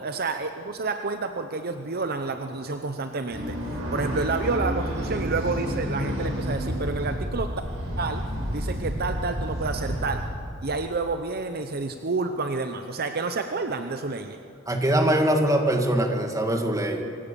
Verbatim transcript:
O sea, uno se da cuenta porque ellos violan la Constitución constantemente. Por ejemplo, él la viola la Constitución y luego dice, la gente le empieza a decir, pero en el artículo tal dice que tal, tal, tú no puedes hacer tal. Y ahí luego viene y se disculpan y demás. O sea, que no se acuerdan de su ley. Aquí nada más hay una sola persona que se sabe su ley.